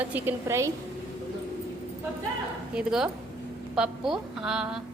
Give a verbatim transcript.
chicken fry, ఇదిగో పప్పు,